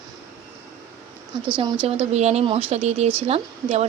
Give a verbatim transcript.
half চা চামচের মতো বিরিয়ানি মশলা দিয়ে দিয়েছিলাম, দিয়ে আবার